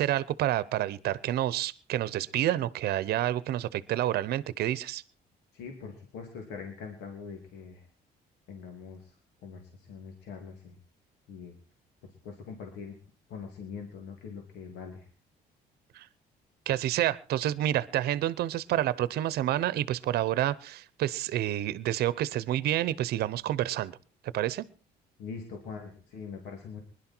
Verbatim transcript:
hacer algo para, para evitar que nos, que nos despidan o que haya algo que nos afecte laboralmente. ¿Qué dices? Sí, por supuesto, estaré encantado de que tengamos conversaciones, charlas y, y, por supuesto compartir conocimiento, ¿no? Que es lo que vale. Que así sea. Entonces, mira, te agendo entonces para la próxima semana y pues por ahora, pues eh, deseo que estés muy bien y pues sigamos conversando. ¿Te parece? Listo, Juan. Sí, me parece muy